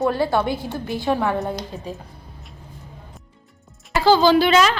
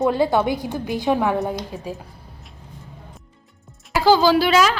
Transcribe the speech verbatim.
পড়লে তবেই কিন্তু ভীষণ ভালো লাগে খেতে। দেখো বন্ধুরা,